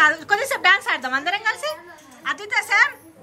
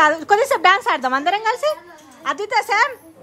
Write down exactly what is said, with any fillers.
కొద్దిసేపు డాన్స్ ఆడదాం అందరం కలిసి. అద్విత సార్